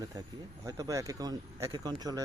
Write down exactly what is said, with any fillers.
থাকি হয়তো বা এক এক এক এক অঞ্চলে